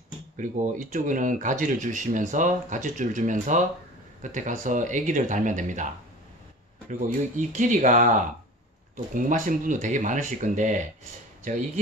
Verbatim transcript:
그리고 이쪽에는 가지를 주시면서 가지줄을 주면서 끝에 가서 애기를 달면 됩니다. 그리고 이, 이 길이가 또 궁금하신 분도 되게 많으실 건데 제가 이